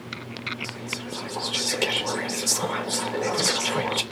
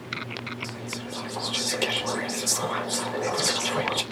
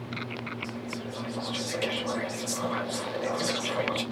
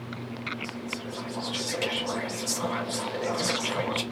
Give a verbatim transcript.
Just get